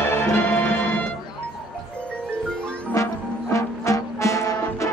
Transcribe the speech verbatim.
(no speech)